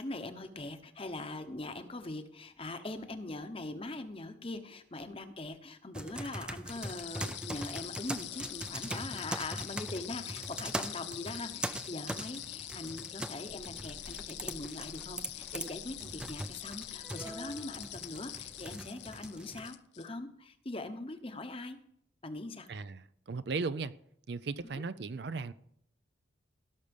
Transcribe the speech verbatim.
tháng này em hơi kẹt, hay là nhà em có việc, à, em em nhỡ này, má em nhỡ kia mà em đang kẹt. Hôm bữa đó anh có nhờ em ứng một chiếc khoản đó, à, à, bao nhiêu tiền đó, một hai trăm đồng gì đó ha. Bây giờ mấy anh có thể em đang kẹt, anh có thể cho em mượn lại được không? Để em giải quyết công việc nhà cho xong, rồi sau đó nếu mà anh cần nữa thì em sẽ cho anh mượn sau, được không? Chứ giờ em không biết đi hỏi ai. Bà nghĩ sao? À, cũng hợp lý luôn nha. Nhiều khi chắc phải nói chuyện rõ ràng.